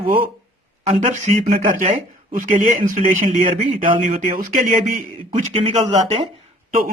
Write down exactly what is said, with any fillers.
वो अंदर सीप न कर जाए, उसके लिए इंसुलेशन लेयर भी डालनी होती है। उसके लिए भी कुछ केमिकल्स आते हैं, तो